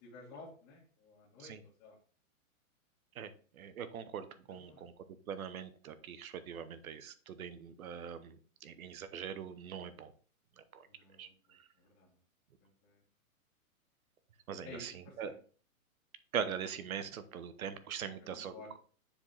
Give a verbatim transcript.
Se tiver golpe, né? Ou à noite, Sim. ou sei lá. É, é, eu concordo com Aham. concordo plenamente aqui respectivamente a isso. Tudo em, hã, em em exagero não é bom, não é bom aqui Não é mesmo. bom, pois, é verdade. Sempre é Mas é ainda isso, assim, parceiro. hã, eu agradeço imenso pelo tempo, gostei muito da Grande sua falar.